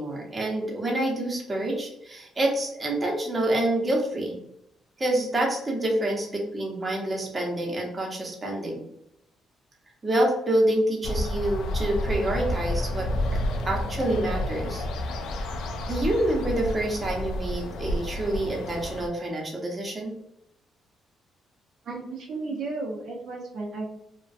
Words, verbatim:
more. And when I do splurge, it's intentional and guilt free. Because that's the difference between mindless spending and conscious spending. Wealth building teaches you to prioritize what actually matters. Do you remember the first time you made a truly intentional financial decision? I actually do. It was when I